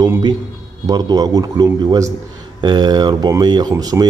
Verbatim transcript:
كولومبي برضو عجول كولومبي وزن أربعمية خمسمية